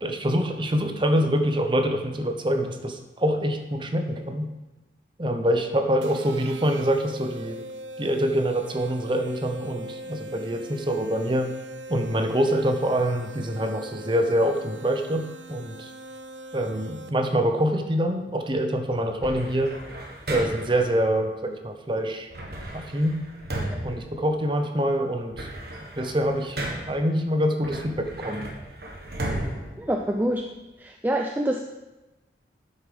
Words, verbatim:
Ich versuche ich versuche teilweise wirklich auch Leute davon zu überzeugen, dass das auch echt gut schmecken kann. Ähm, weil ich habe halt auch so, wie du vorhin gesagt hast, so die, die ältere Generation unserer Eltern und, also bei dir jetzt nicht so, aber bei mir und meine Großeltern vor allem, die sind halt noch so sehr, sehr auf dem Fleischtrip und ähm, manchmal überkoche ich die dann. Auch die Eltern von meiner Freundin hier äh, sind sehr, sehr, sag ich mal, fleischaffin und ich bekoche die manchmal und bisher habe ich eigentlich immer ganz gutes Feedback bekommen. Ja, voll gut. Ja, ich finde das